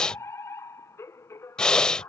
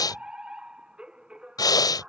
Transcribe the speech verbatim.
(no speech)